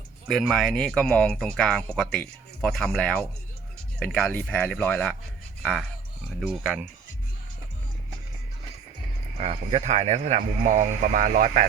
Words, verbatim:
เรือนไม้นี้ก็มองตรงกลางปกติพอทำแล้วเป็นการรีแพร์เรียบร้อยแล้วอ่ะมาดูกันอ่าผมจะถ่ายในลักษณะมุมมองประมาณหนึ่งร้อยแปด